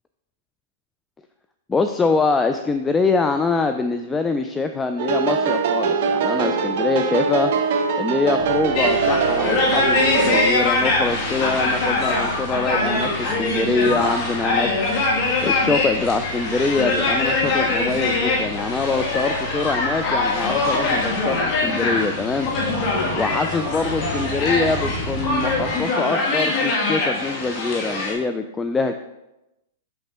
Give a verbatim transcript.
بص، هو اسكندرية يعني أنا بالنسبة لي مش شايفها إن هي مصيف خالص. يعني أنا اسكندرية شايفها إن هي خروجة، صح؟ أنا وأصحابي في اسكندرية نخرج كده، ناخد لنا صورة رايقة هناك في اسكندرية. عندنا هناك الشاطئ بتاع اسكندرية بأمانة شاطئ مميز جدا. يعني أنا لو اتصورت صورة هناك يعني هعرفها مثلا بتصور في اسكندرية، تمام. وحاسس برضه اسكندرية بتكون مخصصة أكتر في الشتاء بنسبة كبيرة، إن هي بتكون لها